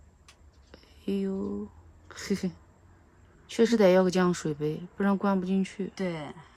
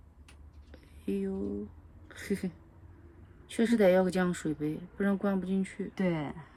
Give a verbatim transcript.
哎呦，嘿嘿，确实得要个浆水呗，不然灌不进去。对。